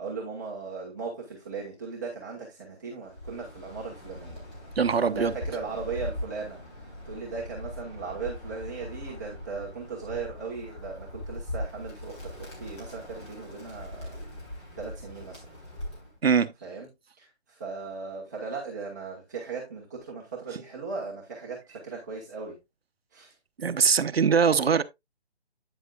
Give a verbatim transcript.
اقول لماما الموقف الفلاني، تقول لي ده كان عندك سنتين وكنا في العماره الفلانيه. يا نهار ده ابيض. فاكر العربيه الفلانه، تقول لي ده كان مثلا العربيه الفلانيه دي، ده انت كنت صغير قوي، لا انا كنت لسه حامل في اختك، اختي مثلا كانت بيني وبينها ثلاث سنين مثلا، امم فاهم. ف... فانا لا ده انا في حاجات من كتر ما الفتره دي حلوه، انا في حاجات فاكرها كويس قوي. يعني بس سنتين ده صغير